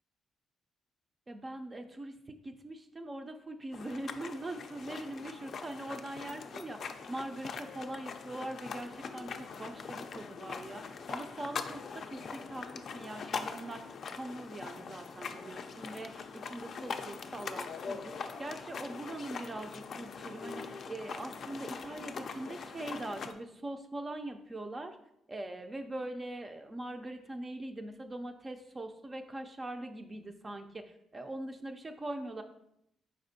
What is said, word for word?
Ya ben e, turistik gitmiştim. Orada full pizza yedim. Nasıl? Nerenin meşhur? Hani oradan yersin ya. Margarita falan yapıyorlar ve gerçekten çok başka bir tadı var ya. Ama sağlıklısı da kesinlikle haklısın yani. Yani onlar hamur yani zaten biliyorsun ve içinde sos yok, salata, sucuk. Gerçi o buranın birazcık kültürü. Hani e, aslında İtalya'dakinde şey daha çok böyle sos falan yapıyorlar. E, ve böyle margarita neyliydi mesela domates soslu ve kaşarlı gibiydi sanki. E, onun dışında bir şey koymuyorlar.